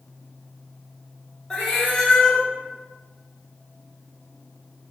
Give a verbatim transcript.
(no speech)